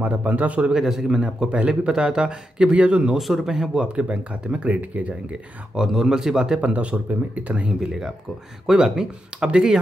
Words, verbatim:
हमारा पंद्रह सौ रुपये का जैसे कि मैंने आपको पहले भी बताया था कि भैया जो नौ सौ रुपये हैं वो आपके बैंक खाते में क्रेडिट किए जाएंगे और नॉर्मल सी बात है पंद्रह सौ रुपये में इतना ही मिलेगा आपको, कोई बात नहीं। अब देखिए